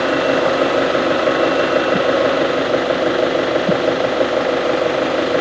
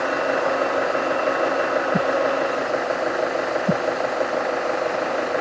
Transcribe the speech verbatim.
(no speech)